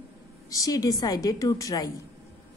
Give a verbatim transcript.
She decided to try.